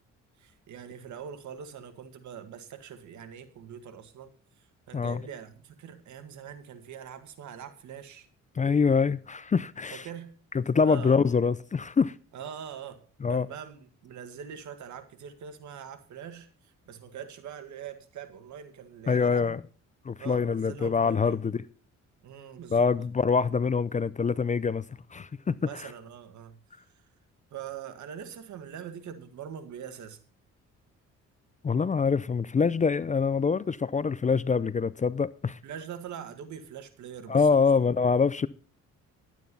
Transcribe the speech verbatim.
يعني في الاول خالص انا كنت ب- بستكشف يعني ايه كمبيوتر اصلا. كان اه. جايب لي العاب، فاكر ايام زمان كان في العاب اسمها العاب فلاش. ايوه ايوه. فاكر. كانت بتتلعب على اه البراوزر اصلا. اه اه اه كان اه. بقى منزل لي شويه العاب كتير كده اسمها العاب فلاش. بس ما كانتش بقى اللي هي بتتلعب اونلاين، كان اللي هي ايوه العاب. ايوه. اه الاوفلاين اللي منزلهم بتبقى على الهارد مني. دي. امم ده بالظبط. اكبر واحده منهم كانت ثلاثة ميجا مثلا. مثلا اه اه فانا نفسي افهم اللعبه دي كانت بتبرمج بايه اساسا. والله ما عارف من الفلاش ده إيه؟ انا ما دورتش في حوار الفلاش ده قبل كده تصدق. فلاش ده طلع ادوبي فلاش بلاير، بس انا مش اه اه، ما انا ما ضروري. اعرفش.